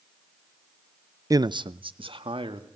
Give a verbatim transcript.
Innocence is higher